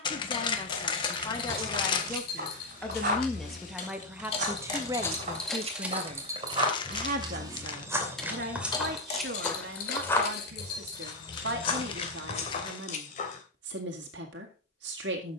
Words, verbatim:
To examine myself and find out whether I am guilty of the meanness which I might perhaps be too ready to impute to another. I have done so, and I am quite sure that I am not bound to your sister by any desire for her money, said Missus Pepper, straightening